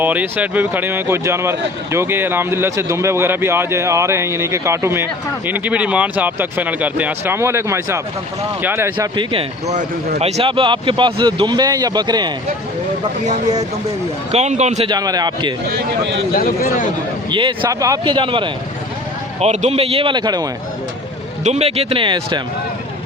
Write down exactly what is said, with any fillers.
और इस साइड पे भी खड़े हुए हैं कुछ जानवर जो कि अल्हम्दुलिल्लाह से दुम्बे वगैरह भी आज आ रहे हैं, यानी कि काटू में इनकी भी डिमांड्स आप तक फाइनल करते हैं। अस्सलाम वालेकुम भाई साहब, क्या हाल है भाई साहब, ठीक हैं भाई साहब? आपके पास दुम्बे हैं या बकरे हैं? बकरियां भी है, दुम्बे भी हैं। कौन कौन से जानवर हैं आपके? ये सब आपके जानवर हैं और दुम्बे ये वाले खड़े हुए हैं। दुम्बे कितने हैं इस टाइम?